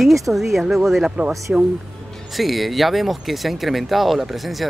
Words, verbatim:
En estos días, luego de la aprobación. Sí, ya vemos que se ha incrementado la presencia